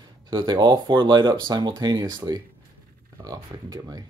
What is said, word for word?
so that they all four light up simultaneously. Oh, if I can get my